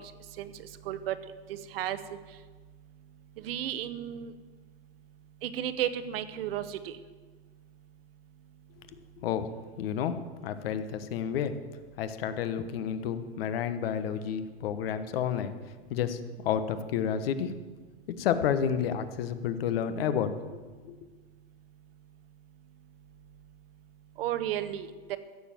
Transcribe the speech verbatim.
since school, but this has reignited my curiosity. Oh, you know, I felt the same way. I started looking into marine biology programs online just out of curiosity. It's surprisingly accessible to learn about. Oh, really?